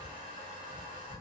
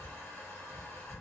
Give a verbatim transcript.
(no speech)